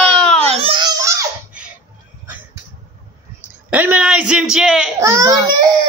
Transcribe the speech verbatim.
المنايسم شيء